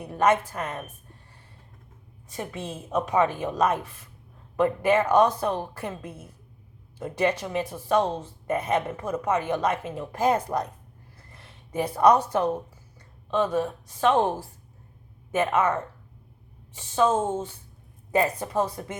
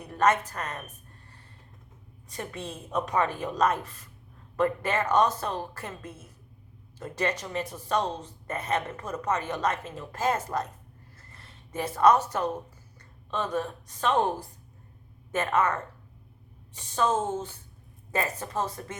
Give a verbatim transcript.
lifetimes to be a part of your life. But there also can be detrimental souls that have been put a part of your life in your past life. There's also other souls that are souls that's supposed to be